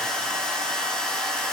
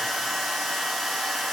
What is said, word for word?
(no speech)